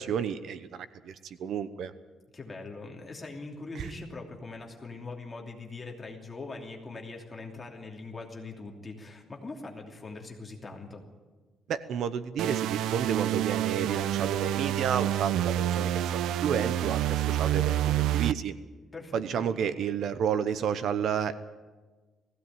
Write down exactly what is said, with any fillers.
e aiutano a capirsi comunque. Che bello. E sai, mi incuriosisce proprio come nascono i nuovi modi di dire tra i giovani e come riescono a entrare nel linguaggio di tutti. Ma come fanno a diffondersi così tanto? Beh, un modo di dire si diffonde quando viene rilanciato dai media, usato da persone che sono influenti o anche associato a eventi condivisi. Poi Perfetto. diciamo che il ruolo dei social